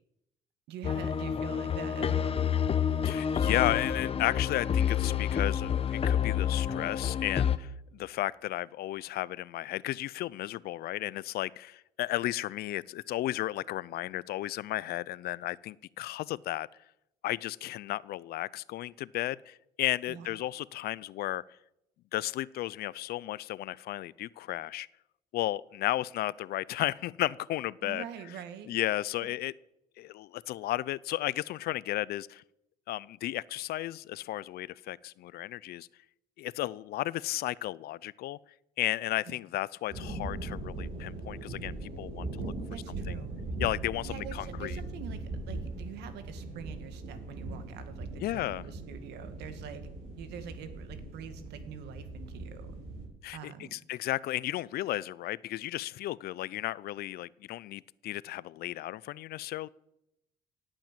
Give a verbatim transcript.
Do you have do you feel like that as well? Yeah, and it actually, I think it's because of- it could be the stress and the fact that I've always have it in my head because you feel miserable, right? And it's like, a- at least for me, it's it's always a- like a reminder. It's always in my head, and then I think because of that, I just cannot relax going to bed. And it, there's Wow. also times where the sleep throws me off so much that when I finally do crash, well, now it's not at the right time when I'm going to bed. Right, right. Yeah, so it, it, it it's a lot of it. So I guess what I'm trying to get at is um, the exercise as far as the way it affects mood or energy is it's a lot of it's psychological, and and I think that's why it's hard to really pinpoint because again people want to look for That's something, true. yeah, like they want Yeah, something there's there's concrete. something like like do you have like a spring in your step when you walk out of like the gym or Yeah, the studio? There's like you, there's like it like breathes like new life into you. e- ex- Um, exactly, and you don't realize it, right? Because you just feel good, like you're not really like you don't need need it to have it laid out in front of you necessarily.